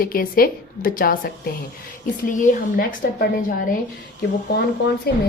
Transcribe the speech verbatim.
कैसे बचा सकते हैं। इसलिए हम नेक्स्ट स्टेप पढ़ने जा रहे हैं कि वो कौन कौन से